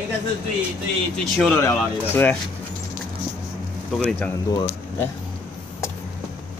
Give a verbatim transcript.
应该是最最最秋的了啦，你的。对。都跟你讲很多了。来。